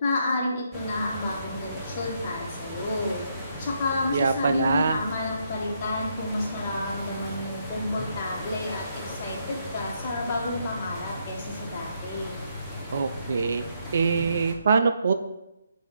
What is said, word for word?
Maaaring ito na ang bagong direksyon para sa'yo. Tsaka Kaya masasabi pala. mong tama ng palitan kung mas nararamdaman mo komportable at excited ka sa bagong pangarap kaysa sa dati. Okay. Eh, paano po